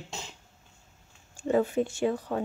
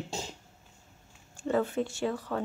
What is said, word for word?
เลิฟฟิกเชียร์คอน